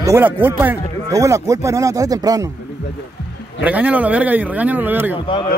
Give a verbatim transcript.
Tuve la culpa, tuve la culpa de no levantarse temprano. Regáñalo a la verga y regáñalo a la verga.